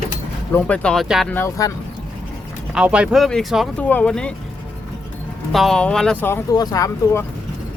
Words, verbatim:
ลงไปต่อจันนะท่านเอาไปเพิ่มอีกสองตัววันนี้ต่อวันละสองตัวสามตัว